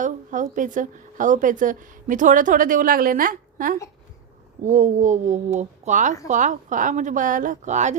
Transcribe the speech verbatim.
हळू हळू प्यायचं, हळू प्यायचं. मी थोडं थोडं देऊ लागले ना. हां, वो वो वो वो का का का म्हणजे बाळाला का